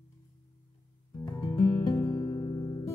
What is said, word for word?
(no speech)